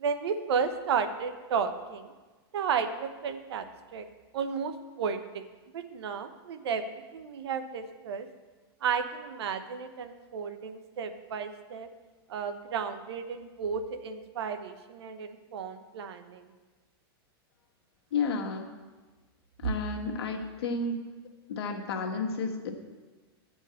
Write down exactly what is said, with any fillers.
When we first started talking, the idea felt abstract, almost poetic. But now, with everything we have discussed, I can imagine it unfolding step by step, uh, grounded in both inspiration and informed planning. Yeah, and I think that balance is